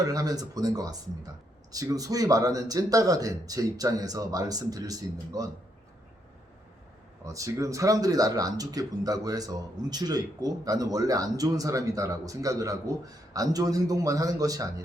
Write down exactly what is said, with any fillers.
를 하면서 보낸 것 같습니다. 지금 소위 말하는 찐따가 된 제 입장에서 말씀드릴 수 있는 건 어, 지금 사람들이 나를 안 좋게 본다고 해서 움츠려 있고 나는 원래 안 좋은 사람이다 라고 생각을 하고 안 좋은 행동만 하는 것이 아니라